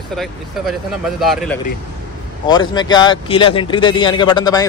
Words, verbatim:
इस तरह इस वजह से ना मजेदार नहीं लग रही। और इसमें क्या कीलेस एंट्री दे दी, यानी कि बटन दबाएं